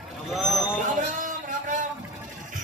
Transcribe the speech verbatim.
Ram Ram Ram Ram.